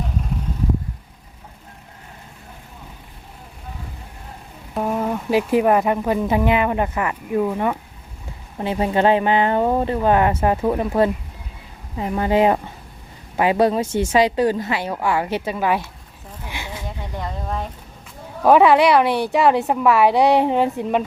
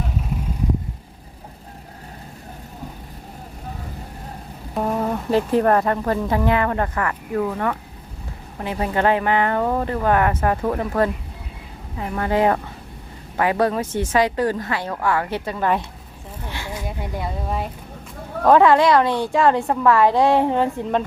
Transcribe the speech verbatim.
อ๋อเด็กที่ว่าทางเพิ่นทางย่าเพิ่นว่าขาดอยู่เนาะวันนี้เพิ่นก็ได้มาโอ้ดูว่าสาธุนำเพิ่นได้มาแล้วไปเบิ่งว่าสีไส้ตื่นหายออกอ่างเฮ็ดจังได๋อยากให้แล้วไว้โอ้ถ้าแล้วนี่เจ้าได้สบายได้เรื่องสิน